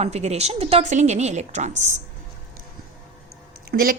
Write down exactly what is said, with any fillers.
configuration without filling any electrons. The